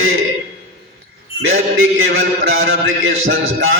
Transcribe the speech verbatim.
व्यक्ति केवल प्रारब्ध के संस्कार